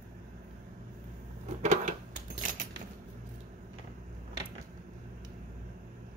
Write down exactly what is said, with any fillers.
(no speech)